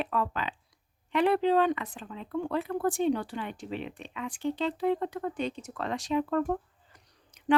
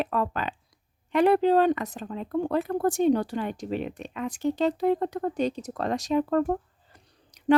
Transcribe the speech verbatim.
অপার। Hello everyone, আসসালামু আলাইকুম। ওয়েলকাম করছি নতুন আরেকটি ভিডিওতে। আজকে কেক তৈরি করতে করতে কিছু কথা শেয়ার করব।